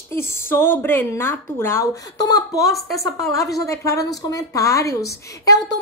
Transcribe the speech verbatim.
e sobrenatural. Toma posse dessa palavra e já declara nos comentários. É automático.